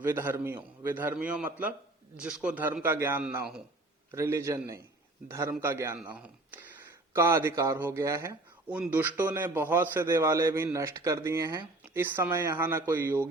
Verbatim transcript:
विधर्मियों, विधर्मियों मतलब जिसको धर्म का ज्ञान ना हो, रिलीजन नहीं, धर्म का ज्ञान ना हो, का अधिकार हो गया है। उन दुष्टों ने बहुत से देवालय भी नष्ट कर दिए हैं। इस समय यहाँ ना कोई योगी